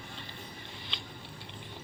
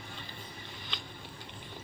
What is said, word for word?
(no speech)